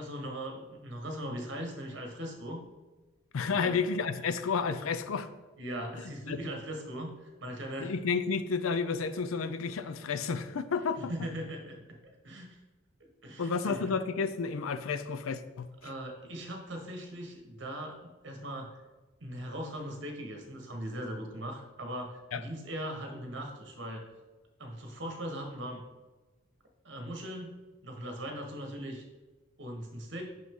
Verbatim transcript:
So noch, noch kannst du noch, wie es heißt, nämlich Alfresco. Wirklich Alfresco, Alfresco? Ja, es hieß wirklich Alfresco. Meine kleine ich denke nicht an die Übersetzung, sondern wirklich ans Fressen. Und was hast du dort gegessen im Alfresco Fresco? Äh, ich habe tatsächlich da erstmal ein herausragendes Steak gegessen. Das haben die sehr, sehr gut gemacht. Aber da ging Ja. es eher halt um den Nachtisch, weil ähm, zur Vorspeise hatten wir äh, Muscheln, noch ein Glas Wein dazu natürlich und ein Steak.